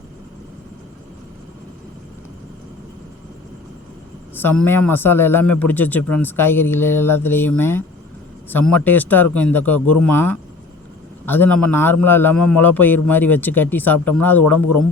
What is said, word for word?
செம்மையாக மசாலா எல்லாமே பிடிச்சிச்சு ஃப்ரெண்ட்ஸ். காய்கறிகள் எல்லாத்துலேயுமே செம்ம டேஸ்ட்டாக இருக்கும் இந்த குருமா. அது நம்ம நார்மலாக இல்லாமல் முளைப்பயிர் மாதிரி வச்சு கட்டி சாப்பிட்டோம்னா அது உடம்புக்கு ரொம்ப